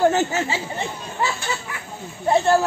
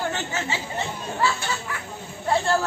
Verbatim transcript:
Lại